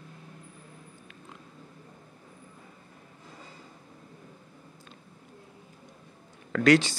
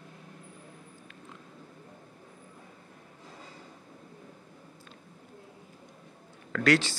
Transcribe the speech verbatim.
Ditch